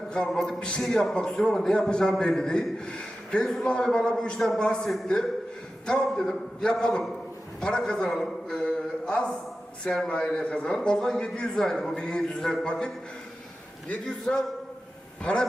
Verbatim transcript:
kalmadı. Bir şey yapmak istiyorum ama ne yapacağım belli değil. Feyzullah abi bana bu işten bahsetti. Tamam dedim, yapalım. Para kazanalım. Ee, az sermayeyle kazanalım. O zaman yedi yüz liraydı bu bin yedi yüz lira paket. yedi yüz lira para